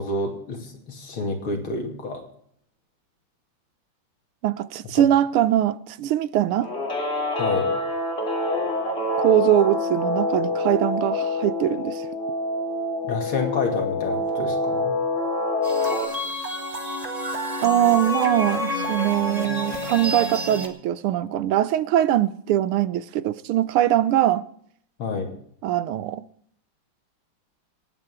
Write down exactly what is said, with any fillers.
像しにくいというか。なんか筒中の筒みたいなは構造物の中に階段が入ってるんですよ。螺旋階段みたいなことですか？ああ、まあ、その考え方によってはそうなのかな。螺旋階段ではないんですけど、普通の階段が、はい。あの、